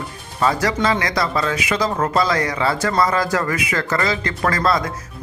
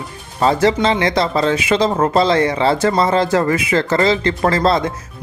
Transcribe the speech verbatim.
ભાજપના નેતા પરસોત્તમ રૂપાલાએ રાજ્ય મહારાજા વિશે કરેલ ટિપ્પણી બાદ